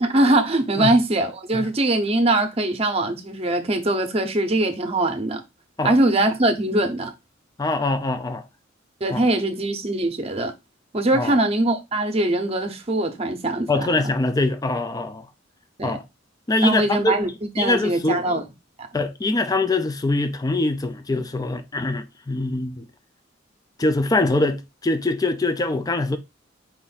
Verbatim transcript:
没关系，我就是这个，您到时候可以上网，就是可以做个测试，这个也挺好玩的，而且哦我觉得他测的挺准的。哦哦对，他哦也是基于心理学的。我就是看哦到您给我发的这个人格的书，我突然想起哦，突然来了。想到这个，哦哦哦对，哦，那应该他们都那我已经把你推应该荐的这个加是属到我的名单。呃，应该他们这是属于同一种，就是说，嗯，就是范畴的，就就就就叫我刚才说。